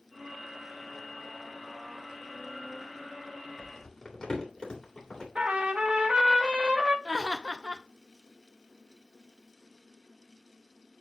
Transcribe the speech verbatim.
(no speech)